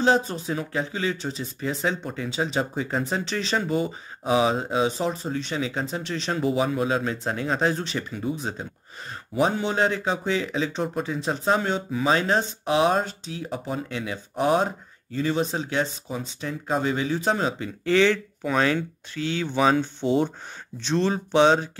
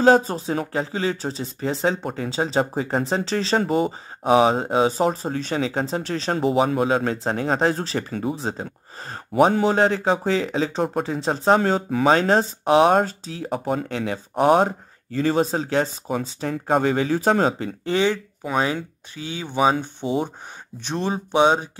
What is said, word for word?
Let's also know calculate such as P S L potential जब कोई concentration वो salt solution एक concentration वो one molar में जानेगा आता है जो shaping दूध जाते हैं one molar एक का कोई electrode potential सामने होत minus R T upon N F R universal gas constant का वे value सामने होत pin eight point three one four joule per